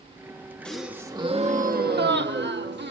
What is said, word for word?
Mm.